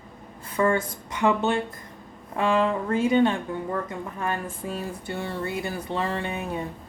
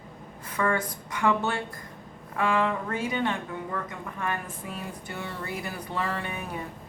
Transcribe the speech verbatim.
first public uh, reading. I've been working behind the scenes doing readings, learning, and